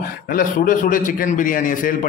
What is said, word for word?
நல்ல சுட சுட சிக்கன் பிரியாணியை சேல்